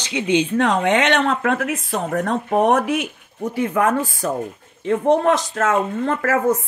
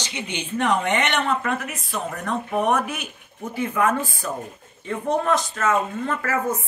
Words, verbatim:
que diz, não, ela é uma planta de sombra, não pode cultivar no sol. Eu vou mostrar uma para vocês.